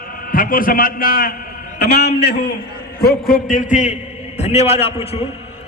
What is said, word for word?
ઠાકોર સમાજના તમામને હું ખૂબ ખૂબ દિલથી ધન્યવાદ આપું છું.